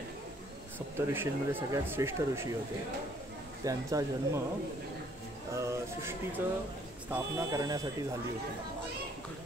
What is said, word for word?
सप्तऋषींमध्ये सगळ्यात श्रेष्ठ ऋषी होते. त्यांचा जन्म सृष्टीचं स्थापना करण्यासाठी झाली होती.